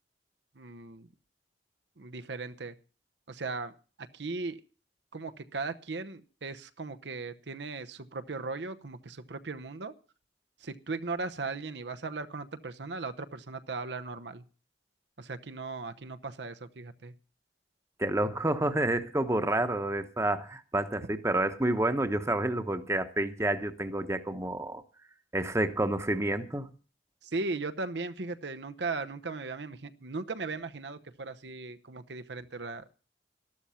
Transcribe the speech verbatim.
mm, diferente. O sea, aquí como que cada quien es como que tiene su propio rollo, como que su propio mundo. Si tú ignoras a alguien y vas a hablar con otra persona, la otra persona te va a hablar normal. O sea, aquí no, aquí no pasa eso, fíjate. Qué loco, es como raro esa parte así, pero es muy bueno yo saberlo porque así ya yo tengo ya como ese conocimiento. Sí, yo también, fíjate, nunca, nunca me había, imagi- nunca me había imaginado que fuera así como que diferente, ¿verdad?